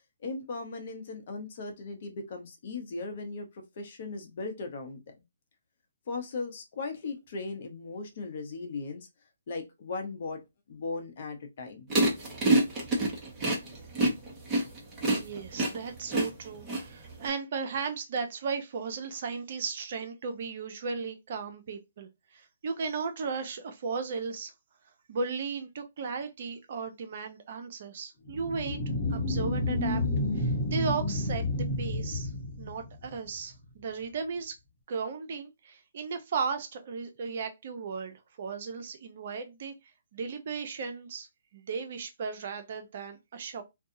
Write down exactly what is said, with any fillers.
Impermanence and uncertainty becomes easier when your profession is built around them. Fossils quietly train emotional resilience like one bo- bone at a time. Yes, that's so true. And perhaps that's why fossil scientists tend to be usually calm people. You cannot rush a fossils, bully into clarity, or demand answers. You wait, observe, and adapt. The rocks set the pace, not us. The rhythm is grounding in a fast re- reactive world. Fossils invite the deliberations, they whisper rather than a shock.